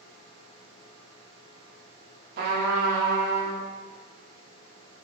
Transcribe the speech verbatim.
(no speech)